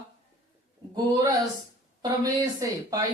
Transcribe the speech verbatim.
गोरस प्रमेय से, पाई